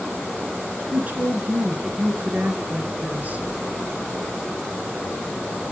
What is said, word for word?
Who told you that you could act like this?